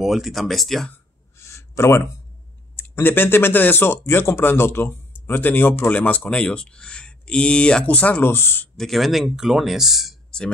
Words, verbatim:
o el Titán Bestia. Pero bueno, independientemente de eso, yo he comprado en Dotto, no he tenido problemas con ellos. Y acusarlos de que venden clones